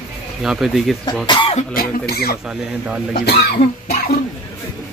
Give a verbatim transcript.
यहाँ पे देखिए बहुत अलग अलग तरह के मसाले हैं, दाल लगी हुई है।